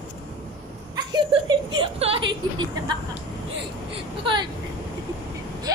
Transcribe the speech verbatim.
Ay,